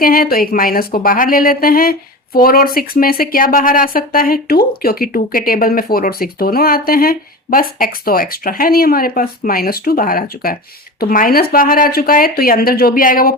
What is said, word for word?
सकते हैं, तो एक माइनस को बाहर ले लेते हैं। फोर और सिक्स में से क्या बाहर आ सकता है? टू, क्योंकि टू के टेबल में फोर और सिक्स दोनों आते हैं। बस एक्स तो एक्स्ट्रा है नहीं हमारे पास, माइनस टू बाहर आ चुका है। तो माइनस बाहर आ चुका है, तो ये अंदर जो भी आएगा वो